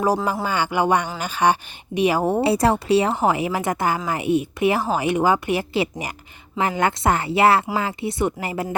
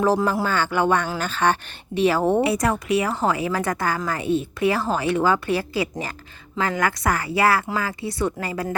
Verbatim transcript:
ลมมากๆระวังนะคะเดี๋ยวไอ้เจ้าเพลี้ยหอยมันจะตามมาอีกเพลี้ยหอยหรือว่าเพลี้ยเกล็ดเนี่ยมันรักษายากมากที่สุดในบรรดา